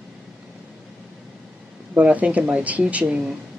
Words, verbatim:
But I think in my teaching,